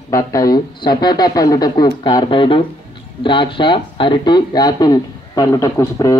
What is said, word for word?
బత్తాయి, సపోటా పండుటకు కార్బైడ్, ద్రాక్ష, అరటి, యాపిల్ పండుటకు స్ప్రే.